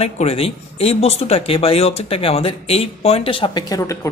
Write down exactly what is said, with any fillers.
করে দেই এই বস্তুটাকে বা এই অবজেক্টটাকে আমাদের এই পয়েন্টের সাপেক্ষে রোটেট